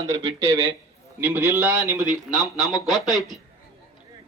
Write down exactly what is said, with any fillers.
ಅಂದ್ರೆ ಬಿಟ್ಟೇವೆ, ನಿಮ್ದಿಲ್ಲ ನಿಮ್ದಿ ನಮ್ ನಮಗ್ ಗೊತ್ತೈತಿ.